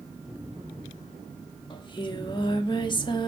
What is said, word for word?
You are my sun.